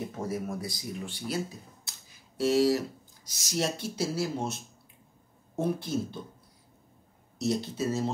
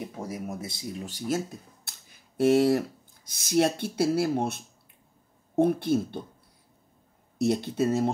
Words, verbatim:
podemos decir lo siguiente. Eh, si aquí tenemos un quinto y aquí tenemos